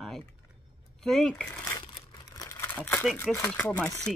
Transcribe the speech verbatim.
I think, I think this is for my seat